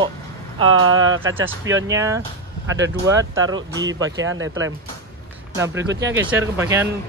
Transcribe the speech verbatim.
uh, kaca spionnya ada dua, taruh di bagian headlamp. Nah berikutnya geser ke bagian